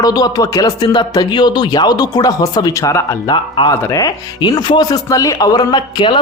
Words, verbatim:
ಮಾಡೋದು ಅಥವಾ ಕೆಲಸದಿಂದ ತೆಗೆಯೋದು ಯಾವುದು ಕೂಡ ಹೊಸ ವಿಚಾರ ಅಲ್ಲ. ಆದರೆ ಇನ್ಫೋಸಿಸ್ನಲ್ಲಿ ಅವರನ್ನ ಕೆಲ